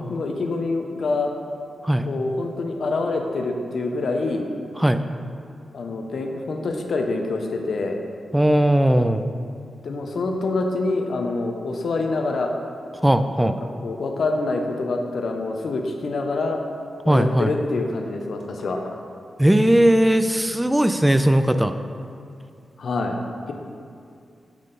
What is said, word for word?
この意気込みがはい。こう本当に現れてるっていうぐらい、はい。あのべ本当にしっかり勉強してて、おお。でもその友達にあの教わりながら、はあはこう分かんないことがあったらもうすぐ聞きながらあ。はいはい。やってるっていう感じです、私は。ええー、すごいですね、その方。はい。